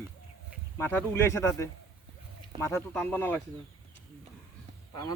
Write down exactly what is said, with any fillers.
মাথাটো উলিয়াইছে তাতে মাথাটো টান বনা লাগিছে